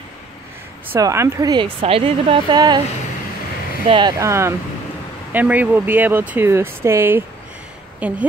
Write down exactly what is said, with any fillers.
So I'm pretty excited about that, that um, Emery will be able to stay in his